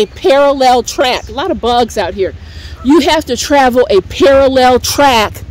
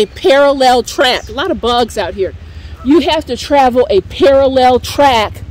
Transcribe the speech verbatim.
A parallel track. A lot of bugs out here. You have to travel a parallel track